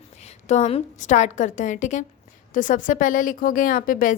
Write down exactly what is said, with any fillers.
तो हम स्टार्ट करते हैं, ठीक है। तो सबसे पहले लिखोगे यहाँ पे बेस